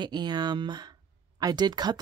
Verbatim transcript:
I am, I did cut